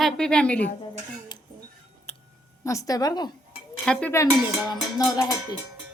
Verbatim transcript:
Happy family मस्त आहे बरं का. हॅपी फॅमिली आहे बघा, नवरा हॅपी.